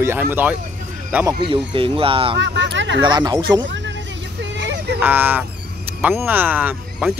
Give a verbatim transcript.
Giờ hai mươi tối đã một cái vụ kiện là người ta nổ súng à, bắn à, bắn